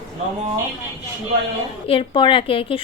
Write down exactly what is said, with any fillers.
এরপর একে একে